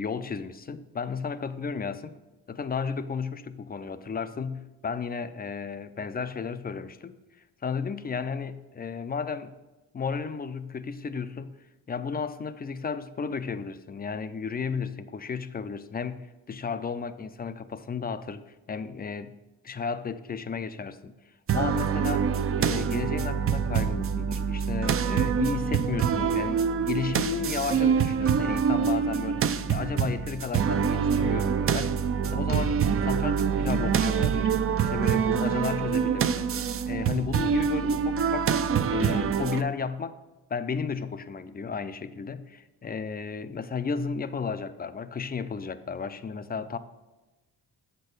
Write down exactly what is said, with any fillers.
yol çizmişsin. Ben de sana katılıyorum Yasin. Zaten daha önce de konuşmuştuk bu konuyu, hatırlarsın. Ben yine e, benzer şeyleri söylemiştim. Sana dedim ki yani hani e, madem moralin bozuk, kötü hissediyorsun, ya bunu aslında fiziksel bir spora dökebilirsin. Yani yürüyebilirsin, koşuya çıkabilirsin. Hem dışarıda olmak insanın kafasını dağıtır, hem e, dış hayatla etkileşime geçersin. Ama mesela e, geleceğin hakkında kaygılısındır. İşte e, iyi hissetmiyorsundur. Yani gelişimini yavaşladığını düşünüyorsun. Yani insan bazen böyle "Ya acaba yeteri kadar kendimi geliştiriyorum." der. O zaman satranç çok güzel bir opsiyon olabilir. İşte böyle bulmacalar çözebilir. E, hani bunun gibi böyle ufak ufak e, hobiler yapmak ben benim de çok hoşuma gidiyor aynı şekilde. E, mesela yazın yapılacaklar var, kışın yapılacaklar var. Şimdi mesela tam